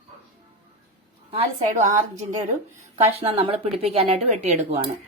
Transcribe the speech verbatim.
നാല് സൈഡും ആറിഞ്ചിന്റെ ഒരു കഷ്ണം നമ്മൾ പിടിപ്പിക്കാനായിട്ട് വെട്ടിയെടുക്കുവാണ്.